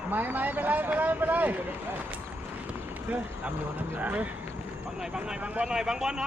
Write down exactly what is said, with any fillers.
ไม่ไม่ไปเลยไปเลยไปเลยน้ำโยนน้ำโยนบังหน่อยบังหน่อยบังบอลหน่อยบังบอลหน่อย